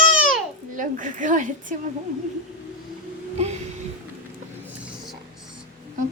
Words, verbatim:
Logo kaçım.